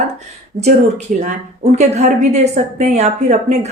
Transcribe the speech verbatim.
जरूर खिलाएं। उनके घर भी दे सकते हैं या फिर अपने